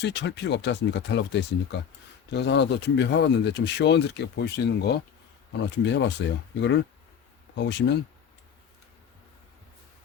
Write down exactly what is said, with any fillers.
스위치 할 필요가 없지 않습니까? 달라붙어 있으니까. 그래서 하나 더 준비해 봤는데 좀 시원스럽게 보일 수 있는 거 하나 준비해 봤어요. 이거를 봐보시면